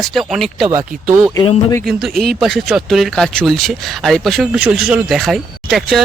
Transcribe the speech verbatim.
কাজটা অনেকটা বাকি। তো এরমভাবে কিন্তু এই পাশে চত্বরের কাজ চলছে, আর এই পাশেও একটু চলছে, চলো দেখাই। স্ট্রাকচার